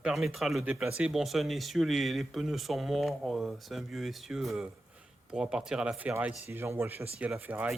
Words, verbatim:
permettra de le déplacer. Bon, c'est un essieu, les, les pneus sont morts, euh, c'est un vieux essieu, euh, il pourra partir à la ferraille si j'envoie le châssis à la ferraille.